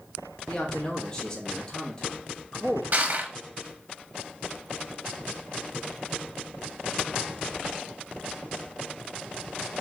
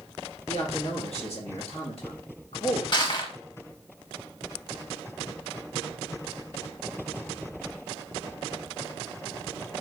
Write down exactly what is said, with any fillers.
You ought to know that she's an automaton. Oh!